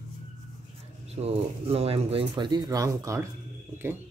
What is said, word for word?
So now I am going for the wrong card. Okay.